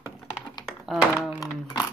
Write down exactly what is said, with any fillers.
Um,